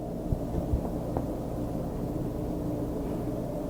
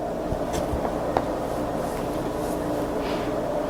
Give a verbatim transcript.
(no speech)